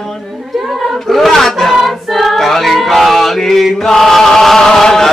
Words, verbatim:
Kali-kalingan